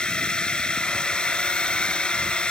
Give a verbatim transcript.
(no speech)